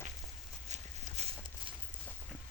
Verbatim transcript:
(no speech)